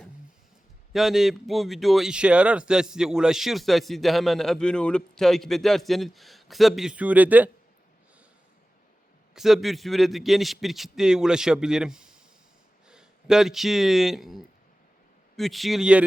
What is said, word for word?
Yani bu video işe yararsa, size ulaşırsa, siz de hemen abone olup takip ederseniz kısa bir sürede kısa bir sürede geniş bir kitleye ulaşabilirim. Belki üç yıl yerine